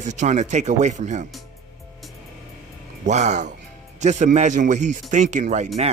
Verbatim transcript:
is trying to take away from him. Wow. Just imagine what he's thinking right now.